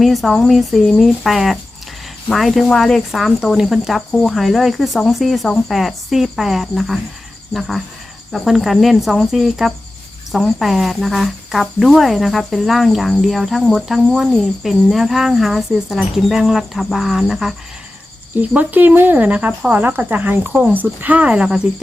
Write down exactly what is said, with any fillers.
มีสองมีสี่มีแปดหมายถึงว่าเลขสามตัวนี่เพิ่นจับคู่ให้เลยคือสองสี่สองแปดสี่แปดนะคะนะคะแล้วเพิ่นกันเน้นสองสี่กับสองแปดนะคะกลับด้วยนะคะเป็นล่างอย่างเดียวทั้งหมดทั้งมวลนี่เป็นแนวทางหาซื้อสลากกินแบ่งรัฐบาลนะคะอีกบ่กี่มื้อนะคะพอแล้วก็จะให้โค้งสุดท้ายแล้วก็สิ